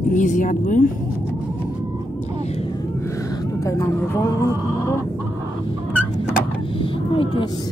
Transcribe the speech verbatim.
nie zjadły. Tutaj mamy wolną górę. No i tu jest